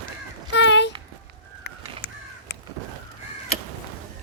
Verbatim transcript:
Hi.